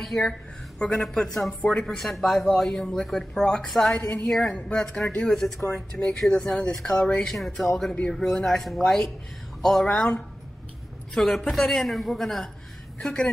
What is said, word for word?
Here we're going to put some forty percent by volume liquid peroxide in here, and what that's going to do is it's going to make sure there's none of this coloration. It's all going to be really nice and white all around. So we're going to put that in and we're going to cook it in